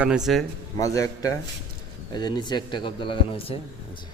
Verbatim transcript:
লাগানো হয়েছে, মাঝে একটা, এই যে নিচে একটা কবজা লাগানো হয়েছে।